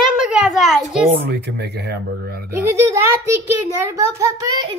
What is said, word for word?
hamburger out of that. Totally just, can make a hamburger out of that. You can do that, thinking red bell pepper. And